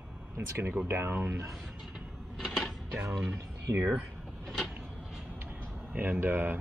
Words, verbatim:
And it's going to go down, down here. And uh,